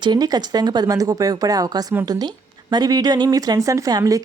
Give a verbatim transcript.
చేయండి. ఖచ్చితంగా పది మందికి ఉపయోగపడే అవకాశం ఉంటుంది. మరి వీడియోని మీ ఫ్రెండ్స్ అండ్ ఫ్యామిలీకి